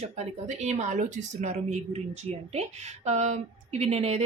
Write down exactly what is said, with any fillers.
చెప్పాలి కాదు, ఏం ఆలోచిస్తున్నారు మీ గురించి అంటే, ఇవి నేను ఏదైతే